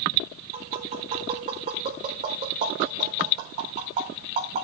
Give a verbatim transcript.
(no speech)